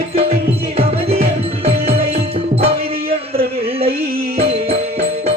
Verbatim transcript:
(no speech)